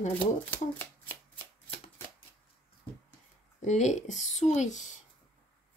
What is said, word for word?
Il y en a d'autres. Les souris.